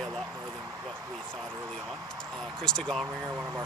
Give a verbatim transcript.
a lot more than what we thought early on. Uh, Krista Gomringer, one of our